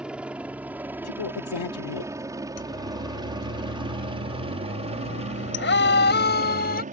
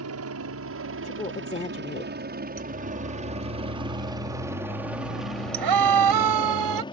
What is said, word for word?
People exaggerate.